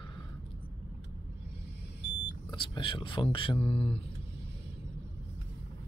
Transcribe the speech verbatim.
A special function.